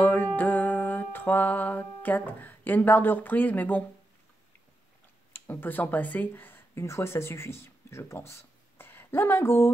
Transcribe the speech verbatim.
deux, trois, quatre. Il y a une barre de reprise, mais bon, on peut s'en passer. Une fois, ça suffit, je pense. La main gauche.